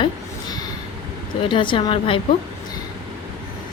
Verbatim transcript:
তো এটা হচ্ছে আমার ভাইপো।